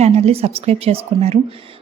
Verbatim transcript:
ఛానల్ని సబ్స్క్రైబ్ చేసుకున్నారు.